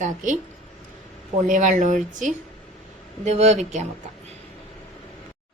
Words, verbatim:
ആക്കി പുളി വെള്ളം ഒഴിച്ച് ഇത് വേവിക്കാൻ വെക്കാം.